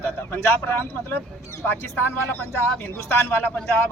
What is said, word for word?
पंजाब प्रांत मतलब पाकिस्तान वाला पंजाब, हिंदुस्तान वाला पंजाब।